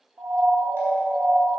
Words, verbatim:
(no speech)